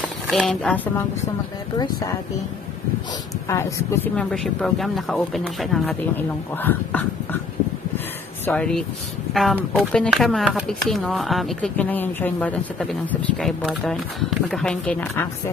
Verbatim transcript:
And uh, sa mga gusto mag-member sa ating uh, exclusive membership program, naka-open na siya. Nangati yung ilong ko. Sorry. Um, open na siya mga kapiksi, no? Um, i-click nyo lang yung join button sa tabi ng subscribe button. Magkakaroon kayo ng access